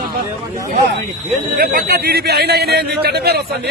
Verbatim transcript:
పక్క టీడీపీ అయినా చట్ట పేరు వస్తుంది.